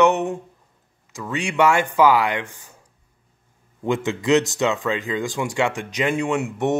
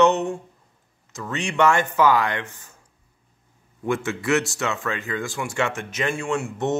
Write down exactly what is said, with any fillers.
Go three by five with the good stuff right here. This one's got the genuine bull.